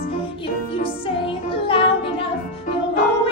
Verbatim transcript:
If you say it loud enough, you'll always